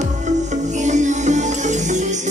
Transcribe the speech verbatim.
(no speech)